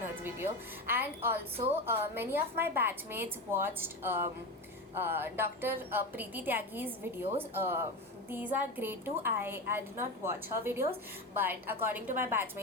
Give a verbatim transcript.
video. And also uh, many of my batchmates watched um, uh, Doctor Uh, Preeti Tyagi's videos. Uh, these are great too. I, I did not watch her videos, but according to my batchmates,